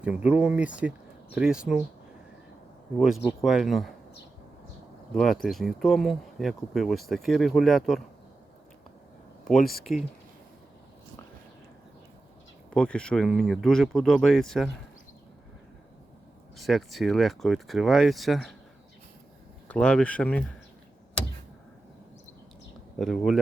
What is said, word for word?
В другому місці тріснув. Ось буквально два тижні тому я купив ось такий регулятор. Польський. Поки що він мені дуже подобається. Секції легко відкриваються клавішами. Регулятор.